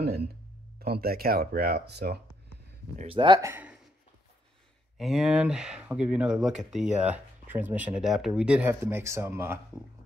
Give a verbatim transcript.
and pump that caliper out. So there's that. And I'll give you another look at the uh, transmission adapter. We did have to make some uh,